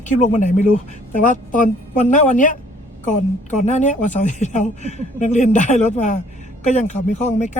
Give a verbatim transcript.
คลิปลงวันไหนไม่รู้แต่ว่าตอนวันหน้าวันเนี้ยก่อนก่อนหน้านี้วันเสาร์ที่แล้วนักเรียนได้รถมาก็ยังขับไม่คล่องไม่กล้า